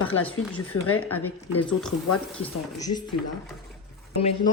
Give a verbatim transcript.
Par la suite, je ferai avec les autres boîtes qui sont juste là. Maintenant,